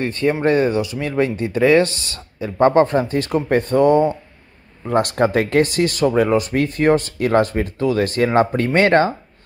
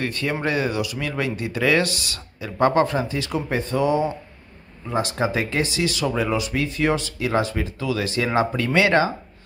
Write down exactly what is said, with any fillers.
En diciembre de dos mil veintitrés, el Papa Francisco empezó las catequesis sobre los vicios y las virtudes, y en la primera